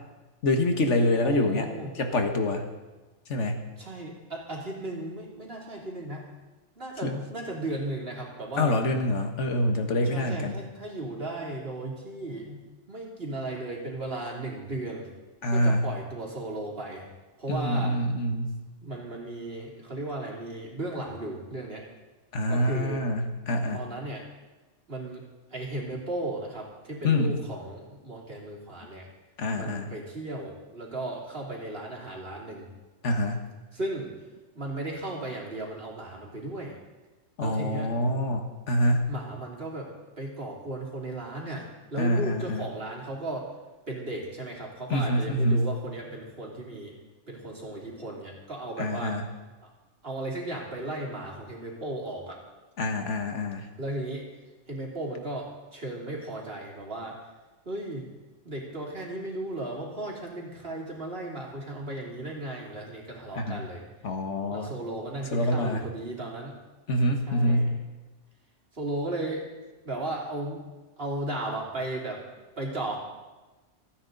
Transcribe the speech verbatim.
โดยที่ไม่กินอะไรเลยแล้วก็อยู่อย่างเงี้ยจะปล่อยตัวใช่ไหมใช่อาทิตย์หนึ่งไม่ไม่น่าใช่อาทิตย์หนึ่งนะน่าจะน่าจะเดือนหนึ่งนะครับแต่ว่าอ้าวเหรอเดือนหนึ่งเหรอเออเออจำตัวเลขไม่ได้เหมือนกันถ้าอยู่ได้โดยที่ไม่กินอะไรเลยเป็นเวลาหนึ่งเดือนก็จะปล่อยตัวโซโลไปเพราะว่ามันมันมีเขาเรียกว่าอะไรมีเบื้องหลังอยู่เรื่องนี้ก็คือตอนนั้นเนี่ยมันไอเฮมเมโป้นะครับที่เป็นลูกของมอร์แกนมือขวาเนี่ยมันไปเที่ยวแล้วก็เข้าไปในร้านอาหารร้านหนึ่งซึ่งมันไม่ได้เข้าไปอย่างเดียวมันเอาหมามันไปด้วยแล้วทีเนี้ยหมามันก็แบบไปก่อกวนคนในร้านเนี่ยแล้วลูกเจ้าของร้านเขาก็เป็นเด็กใช่ไหมครับเขาก็อาจจะไม่รู้ว่าคนนี้เป็นคนที่มีเป็นคนทรงอิทธิพลเนี่ยก็เอาแบบว่าเอาอะไรสักอย่างไปไล่หมาของเฮเมโป้ออกอ่ะอ่าอ่าอ่าแล้วทีนี้เฮเมโป้มันก็เชิงไม่พอใจแบบว่าเฮ้ยเด็กตัวแค่นี้ไม่รู้เหรอว่าพ่อฉันเป็นใครจะมาไล่หมาของฉันออกไปอย่างนี้ได้ไงแล้วนี่ก็ทะเลาะกันเลยแล้วโซโลก็นั่งกินข้าวพอดีตอนนั้นใช่โซโลก็เลยแบบว่าเอาเอาดาบไปแบบไปเจาะ